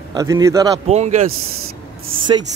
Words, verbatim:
Avenida Arapongas, seiscentos